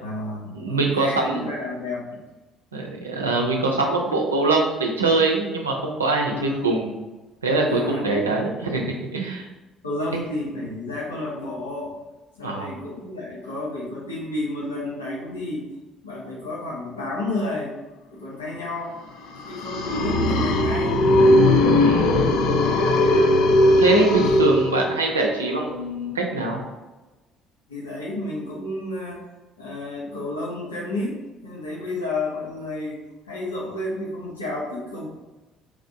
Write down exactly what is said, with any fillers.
Mình có sắm uh, mình có sắm một bộ cầu lông để chơi ấy, nhưng mà không có ai để chơi cùng, thế là cuối cùng để đấy. Cầu lông thì phải ra câu lạc bộ, sau đấy À, cũng lại có vì có team, vì một lần đánh thì bạn phải có khoảng tám người phải còn tay nhau, chứ không thì lúc một đánh ngay. thế bình thường bạn hay giải trí bằng cách nào? Thì đấy mình cũng ờ, ờ, cầu lông, tennis, nhưng thấy bây giờ mọi người hay rộ lên cái phong trào tích cực,